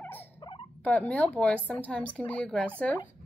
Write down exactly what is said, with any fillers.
But male boys sometimes can be aggressive.